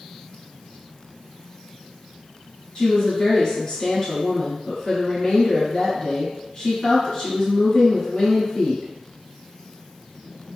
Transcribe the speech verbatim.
She was a very substantial woman, but for the remainder of that day, she felt that she was moving with winged feet.